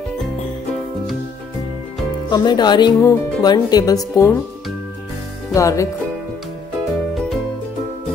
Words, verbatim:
अब मैं डाल रही हूँ वन टेबलस्पून गार्लिक।